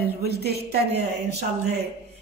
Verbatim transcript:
الولدة الثانية إن شاء الله